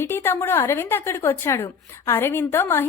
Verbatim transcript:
నీటి తమ్ముడు అరవింద్ అక్కడికి వచ్చాడు. అరవింద్ తో మహి